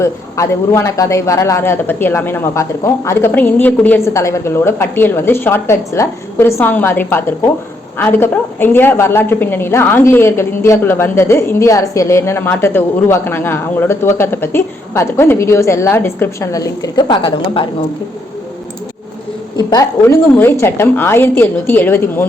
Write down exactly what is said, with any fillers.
அது உருவான கதை வரலாறு அதை பற்றி எல்லாமே நம்ம பார்த்துருக்கோம். அதுக்கப்புறம் இந்திய குடியரசுத் தலைவர்களோட பட்டியல் வந்து ஷார்ட்கட்ஸில் ஒரு சாங் மாதிரி பார்த்துருக்கோம். அதுக்கப்புறம் இந்தியா வரலாற்று பின்னணியில் ஆங்கிலேயர்கள் இந்தியாவுக்குள்ளே வந்தது, இந்திய அரசியலில் என்னென்ன மாற்றத்தை உருவாக்குனாங்க, அவங்களோட துவக்கத்தை பற்றி பார்த்துருக்கோம். இந்த வீடியோஸ் எல்லாம் டிஸ்கிரிப்ஷனில் லிங்க் இருக்குது, பார்க்காதவங்க பாருங்கள். ஓகே, இப்போ ஒழுங்குமுறை சட்டம் ஆயிரத்தி எழுநூற்றி எழுபத்தி மூணு